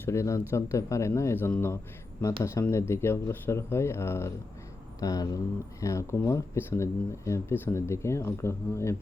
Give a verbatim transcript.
ছুরিদান চলতে পারে না, এজন্য মাথা সামনের দিকে অগ্রসর হয় আর তার কোমর পিছনের পিছনের দিকে অগ্র